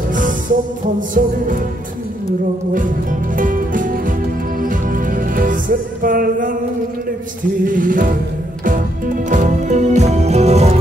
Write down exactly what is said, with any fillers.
섭한 소리 들어보니 새빨간 립스틱